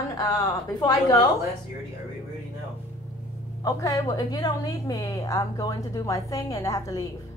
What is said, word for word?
Uh, before I go. Last year, I already, already know. Okay, well, if you don't need me, I'm going to do my thing and I have to leave.